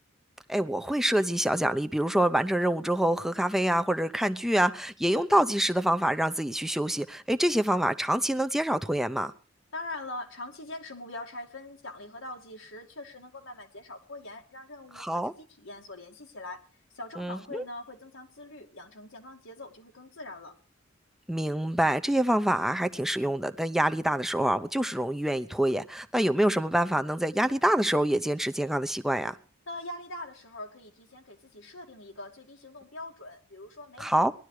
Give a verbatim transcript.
哎，我会设计小奖励，比如说完成任务之后喝咖啡啊，或者是看剧啊，也用倒计时的方法让自己去休息。哎，这些方法长期能减少拖延吗？当然了，长期坚持目标拆分、奖励和倒计时，确实能够慢慢减少拖延，让任务和自好，己体验所联系起来。小正反馈嗯哼，呢，会增强自律，养成健康节奏就会更自然了。明白，这些方法啊还挺实用的。但压力大的时候啊，我就是容易愿意拖延。那有没有什么办法能在压力大的时候也坚持健康的习惯呀？那压力大的时候，可以提前给自己设定一个最低行动标准，比如说每两周好。